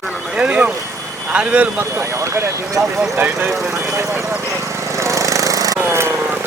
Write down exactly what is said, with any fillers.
ఆరు వేలు మొత్తం